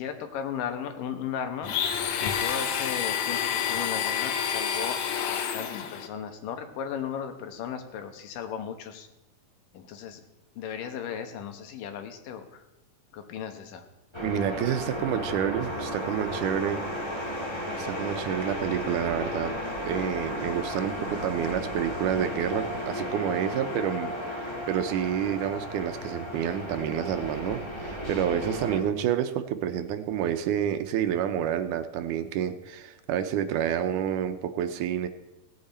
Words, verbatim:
Quiera tocar un arma, un, un arma, en todo este tiempo que estuvo en la guerra, salvó a tantas personas. No recuerdo el número de personas, pero sí salvó a muchos. Entonces, deberías de ver esa. No sé si ya la viste o qué opinas de esa. Mira que esa está como chévere, está como chévere, está como chévere la película, la verdad. Eh, me gustan un poco también las películas de guerra, así como esa, pero, pero sí, digamos que en las que se empeñan también las armas, ¿no? Pero esas también son chéveres porque presentan como ese, ese dilema moral, ¿no? También que a veces le trae a uno un poco el cine.